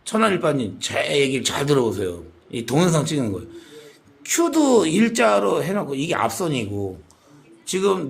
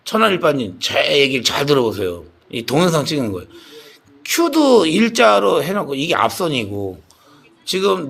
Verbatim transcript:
천안일반인 제 얘기를 잘 들어보세요. 이 동영상 찍는 거예요. Q도 일자로 해놓고 이게 앞선이고 지금